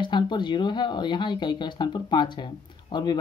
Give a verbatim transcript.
स्थान पर जीरो है और यहाँ इकाई का स्थान पर पाँच है और